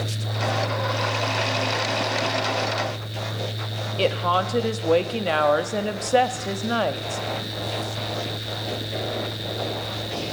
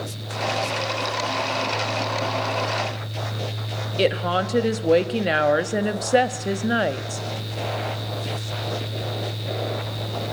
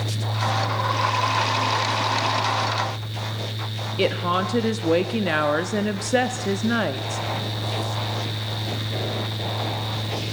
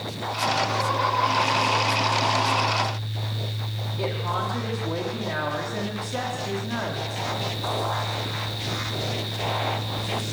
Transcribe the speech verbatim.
It haunted his waking hours and obsessed his nights.